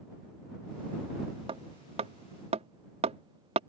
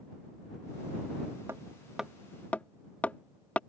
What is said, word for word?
(no speech)